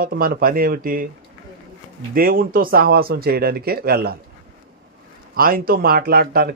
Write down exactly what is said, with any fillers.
మన పని ఏమిటి? దేవునితో సహవాసం చేయడానికే వెళ్ళాలి, ఆయనతో మాట్లాడటానికి